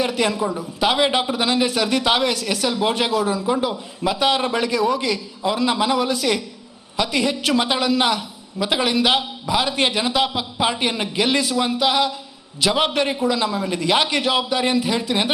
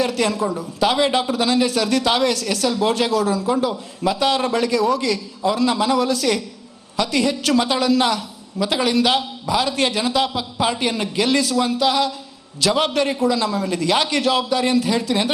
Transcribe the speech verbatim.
ವಿದ್ಯಾರ್ಥಿ ಅಂದ್ಕೊಂಡು ತಾವೇ ಡಾಕ್ಟರ್ ಧನಂಜಯ ಸರ್ದಿ, ತಾವೇ ಎಸ್ ಎಲ್ ಬೋರ್ಜೇಗೌಡರು ಅಂದ್ಕೊಂಡು ಮತದಾರರ ಬಳಿಗೆ ಹೋಗಿ ಅವ್ರನ್ನ ಮನವೊಲಿಸಿ ಅತಿ ಹೆಚ್ಚು ಮತಗಳನ್ನು ಮತಗಳಿಂದ ಭಾರತೀಯ ಜನತಾ ಪಾರ್ಟಿಯನ್ನು ಗೆಲ್ಲಿಸುವಂತಹ ಜವಾಬ್ದಾರಿ ಕೂಡ ನಮ್ಮ ಮೇಲಿದೆ. ಯಾಕೆ ಜವಾಬ್ದಾರಿ ಅಂತ ಹೇಳ್ತೀನಿ ಅಂದರೆ